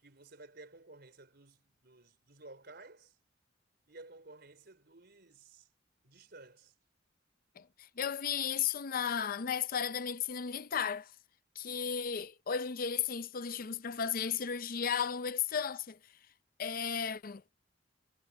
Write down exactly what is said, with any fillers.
que você vai ter a concorrência dos, dos, dos locais e a concorrência dos distantes. Eu vi isso na, na história da medicina militar, que hoje em dia eles têm dispositivos para fazer cirurgia a longa distância. É,